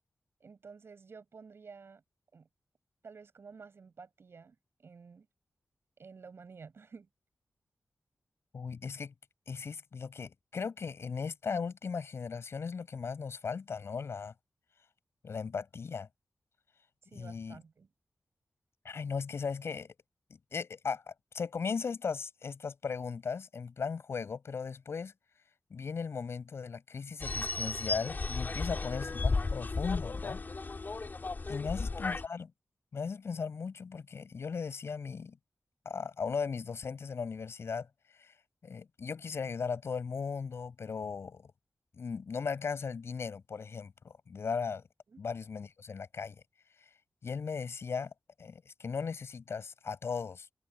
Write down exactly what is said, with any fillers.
Entonces yo pondría um, tal vez como más empatía en, en la humanidad. Uy, es que ese es lo que creo que en esta última generación es lo que más nos falta, ¿no? La, la empatía. Sí, Y, bastante. ay, no, es que, ¿sabes que se comienza estas, estas preguntas en plan juego, pero después viene el momento de la crisis existencial y empieza a ponerse más profundo, ¿no? Y me haces pensar, me haces pensar mucho porque yo le decía a mi, a, a uno de mis docentes en la universidad, eh, yo quisiera ayudar a todo el mundo, pero mm, no me alcanza el dinero, por ejemplo, de dar a varios mendigos en la calle. Y él me decía, eh, es que no necesitas a todos.